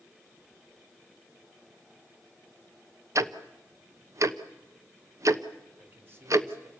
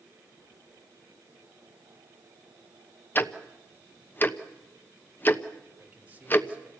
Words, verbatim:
I can see this